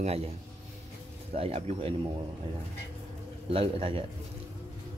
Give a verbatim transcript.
ngày vậy tại anh abuse anymore hay là lấy ở đây vậy